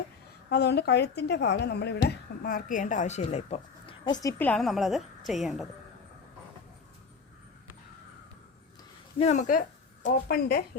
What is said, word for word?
അതുകൊണ്ട് കഴുത്തിൻ്റെ ഭാഗം നമ്മളിവിടെ മാർക്ക് ചെയ്യേണ്ട ആവശ്യമില്ല. ഇപ്പോൾ സ്റ്റിപ്പിലാണ് നമ്മളത് ചെയ്യേണ്ടത്. ഇനി നമുക്ക് ഓപ്പണിൻ്റെ